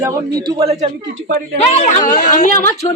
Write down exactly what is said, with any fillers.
যেমন মিঠু বলেছে আমি কিছু পারি না, আমি আমার ছোট